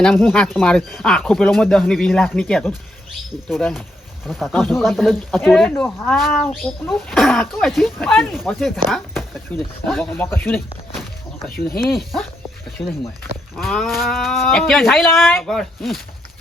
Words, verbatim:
એના હું હાથ મારે આખો પેલો માં દસ ની વીસ લાખ ની કહેતો તો કાકા સુકા તમે આ ચોરી નો હા કોકનું આ કો છે પણ ઓછે થા કશું નહીં મો કશું નહીં કશું નહીં હા કશું નહીં મો આ એક કે ખાઈ લાય બસ